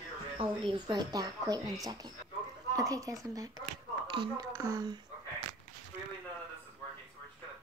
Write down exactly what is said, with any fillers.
I'll be right back. Wait one second. Okay guys, I'm back. And, um,